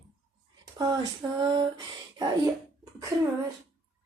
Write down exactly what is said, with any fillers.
Başla. Ya, ya kırma ver.